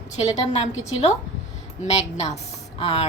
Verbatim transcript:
ছেলেটার নাম কি ছিল? ম্যাগনাস। আর